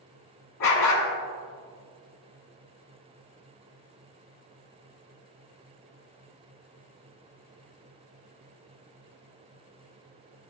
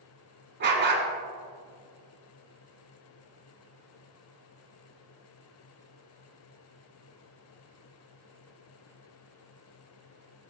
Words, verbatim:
(no speech)